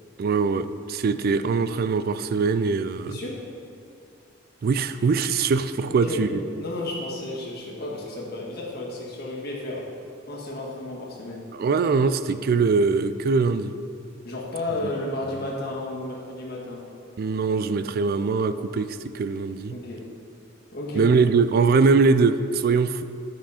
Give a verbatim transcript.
Ouais, ouais. C'était un entraînement par semaine et T'es euh, sûr? oui, oui, sûr. Pourquoi Ok. tu... Non, non, je pensais, je, je sais pas, parce que ça me paraît bizarre de faire une section rugby et faire un seul entraînement par semaine. Ouais, non, non, c'était que le, que le lundi. Genre pas euh, le mardi matin ou le mercredi matin. Non, je mettrais ma main à couper que c'était que le lundi. Ok. Ok, Même ok. les deux. En vrai, même les deux. Soyons fous.